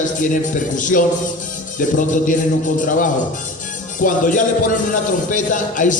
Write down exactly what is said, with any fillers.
tienen percusión, de pronto tienen un contrabajo. Cuando ya le ponen una trompeta, ahí